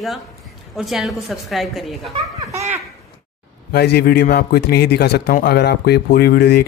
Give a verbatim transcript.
और चैनल को सब्सक्राइब करिएगा। गाइस ये वीडियो मैं आपको इतनी ही दिखा सकता हूँ। अगर आपको ये पूरी वीडियो देख